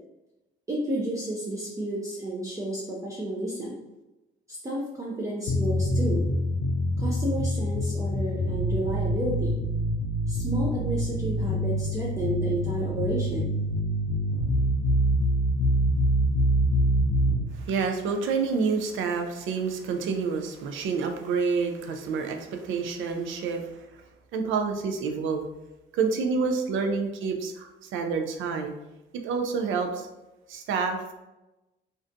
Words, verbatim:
It reduces disputes and shows professionalism. Staff confidence grows too. Customer sense order and reliability. Small administrative habits strengthen the entire operation. Yes, well, training new staff seems continuous. Machine upgrade, customer expectation shift, and policies evolve. Continuous learning keeps standards high. It also helps staff